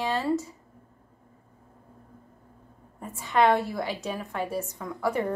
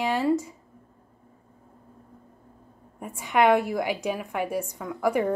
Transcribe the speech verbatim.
And that's how you identify this from other